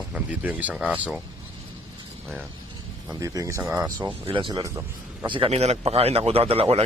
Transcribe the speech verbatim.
Nandito yung isang aso. Ayan. Nandito yung isang aso. Ilan sila rito? Kasi kanina nagpakain ako, dadala ko lang